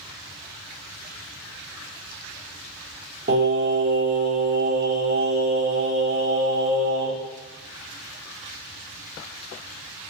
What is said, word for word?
(no speech)